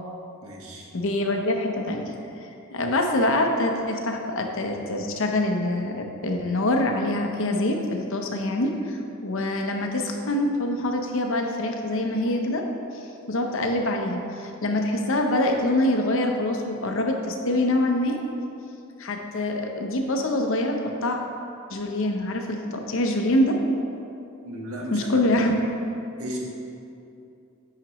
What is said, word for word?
بيوجّهِك ناحية آآ بس بقى ت تفتح بقى ت تشغّل ال النار عليها فيها زيت في الطاسة يعني، ولمّا تسخن تقوم حاطط فيها بقى الفراخ زي ما هي كده، وتقعد تقلِّب عليها، لمّا تحسّها بدأت لونها يتغيّر خلاص وقرّبت تستوي نوعًا ما، هتجيب بصلة صغيّرة تقطّعها جوليان، عارف التقطيع الجوليان ده؟ مش كلّه يعني. إيش